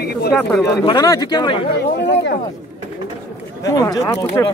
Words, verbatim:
क्या